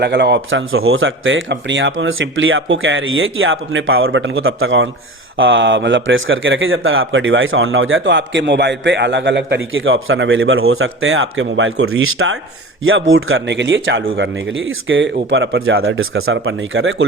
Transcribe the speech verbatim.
अलग अलग ऑप्शन हो सकते हैं। कंपनी यहाँ पर सिंपली आपको कह रही है कि आप अपने पावर बटन को तब तक ऑन मतलब प्रेस करके रखें जब तक आपका डिवाइस ऑन ना हो जाए। तो आपके मोबाइल पे अलग अलग तरीके के ऑप्शन अवेलेबल हो सकते हैं आपके मोबाइल को रीस्टार्ट या बूट करने के लिए, चालू करने के लिए। इसके ऊपर अपन ज़्यादा डिस्कशन अपन नहीं कर रहे।